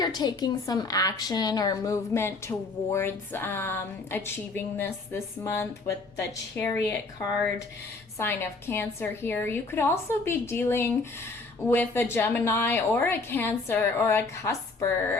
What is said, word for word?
you're taking some action or movement towards um, achieving this this month with the Chariot card, sign of Cancer here. You could also be dealing with a Gemini or a Cancer or a Cusper